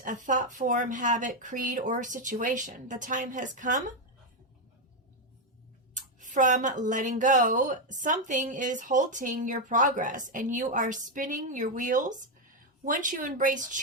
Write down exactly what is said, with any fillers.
a thought form, habit, creed, or situation. The time has come from letting go. Something is halting your progress, and you are spinning your wheels. Once you embrace